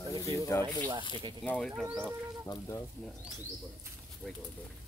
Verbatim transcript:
Nó ít hơn đâu. Nó đỡ. Regular bird.